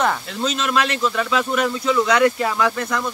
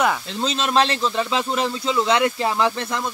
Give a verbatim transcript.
Es muy normal encontrar basura en muchos lugares que jamás pensamos